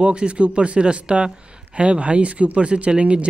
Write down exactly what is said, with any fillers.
Box इसके ऊपर से रास्ता है भाई, इसके ऊपर से चलेंगे।